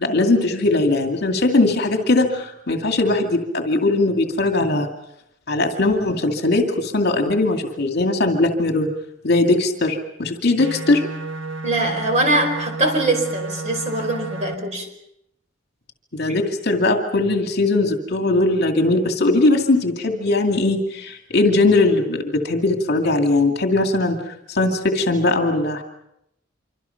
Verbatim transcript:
لأ لازم تشوفي ليلى، يعني أنا شايفة إن في حاجات كده ما ينفعش الواحد يبقى بيقول إنه بيتفرّج على على أفلام ومسلسلات خصوصًا لو أجنبي وما يشوفهاش، زي مثلًا black mirror زي dexter ما شُفتيش dexter؟ لأ، هو أنا حاطاه في الليستة بس لسه برضه مش بدأتوش. ده dexter بقى بكل الseasons بتوعه دول جميل، بس قولي لي بس أنتِ بتحبي يعني إيه، إيه الgenre اللي ب بتحبي تتفرّجي عليه، يعني بتحبي مثلًا science fiction بقى والّا